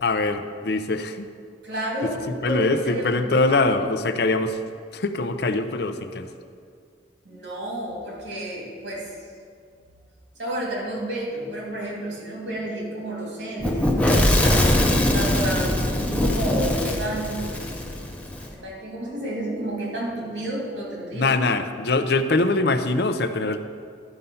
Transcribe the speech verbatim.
A ver, dice. Dice Claro, sin pelo, ¿eh? Sin pelo en todo lado. O sea, que haríamos como cayó, pero sin cáncer. no, porque pues, o sea, bueno, tenemos un bello, pero por ejemplo, si uno pudiera elegir como los centros, tanto como qué tan, qué tan, qué- ¿cómo es que se dice eso? Como qué tan tupido lo Nada, tendría. nada. Yo, yo el pelo me lo imagino, o sea, tener